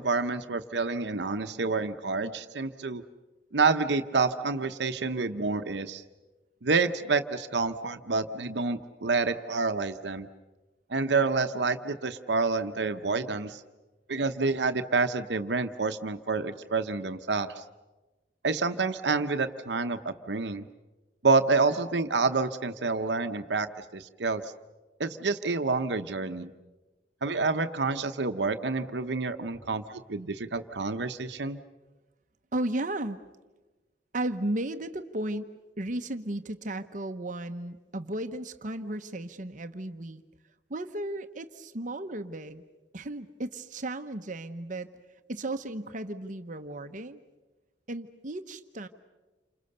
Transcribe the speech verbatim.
environments where feeling and honesty were encouraged seem to navigate tough conversation with more ease. They expect discomfort, but they don't let it paralyze them. And they're less likely to spiral into avoidance because they had a positive reinforcement for expressing themselves. I sometimes envy that kind of upbringing, but I also think adults can still learn and practice these skills. It's just a longer journey. Have you ever consciously worked on improving your own comfort with difficult conversation? Oh, yeah. I've made it a point recently to tackle one avoidance conversation every week, whether it's small or big. And it's challenging, but it's also incredibly rewarding. And each time